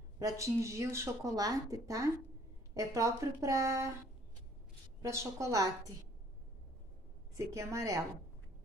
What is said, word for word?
para tingir o chocolate, tá? É próprio para para chocolate. Esse aqui é amarelo.